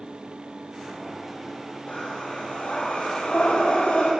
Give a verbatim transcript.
(no speech)